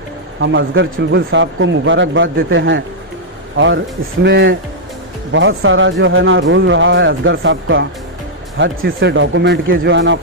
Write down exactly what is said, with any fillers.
हम असगर चुलबुल साहब को मुबारकबाद देते हैं और इसमें बहुत सारा जो है ना रोल रहा है असगर साहब का, हर चीज़ से डॉक्यूमेंट के जो है ना